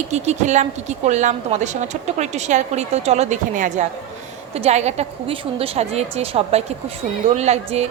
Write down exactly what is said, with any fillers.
কি কি খেলাম কি কি করলাম তোমাদের সঙ্গে ছোট্ট করে একটু শেয়ার করি। তো চলো দেখে নেওয়া যাক। তো জায়গাটা খুবই সুন্দর সাজিয়েছে, সবাইকে খুব সুন্দর লাগছে।